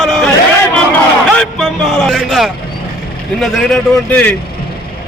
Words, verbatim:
నిన్న జరిగినటువంటి